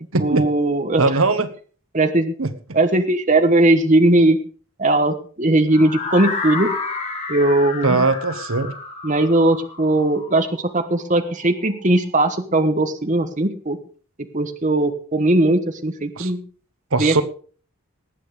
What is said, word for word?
O, eu, não, né? Pra ser, pra ser sincero, meu regime é o regime de come tudo. Eu, ah, tá certo. Mas eu, tipo, eu acho que eu sou aquela pessoa que sempre tem espaço pra um docinho, assim, tipo, depois que eu comi muito, assim, sempre... Nossa,